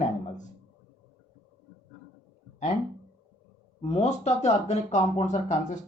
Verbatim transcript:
animals. And most of the organic compounds are consist